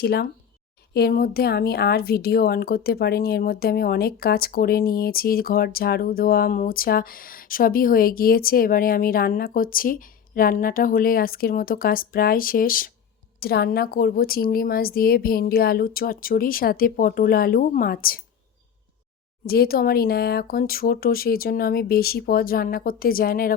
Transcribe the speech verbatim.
ছিলাম। এর মধ্যে আমি আর ভিডিও অন করতে পারিনি। এর মধ্যে আমি অনেক কাজ করে নিয়েছি, ঘর ঝাড়ু দেওয়া মোছা সবই হয়ে গিয়েছে। এবারে আমি রান্না করছি। রান্নাটা হলে আজকের মতো কাজ প্রায় শেষ। রান্না করব চিংড়ি মাছ দিয়ে ভেন্ডি আলুর চচ্চড়ি, সাথে পটল আলু মাছ। যেহেতু আমার ইনায়া এখন ছোট, সেই জন্য আমি বেশি পদ রান্না করতে যাই না।